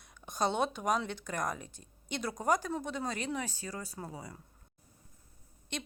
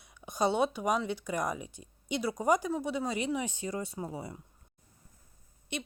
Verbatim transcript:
Халот One від Creality. І друкувати ми будемо рідною сірою смолою. І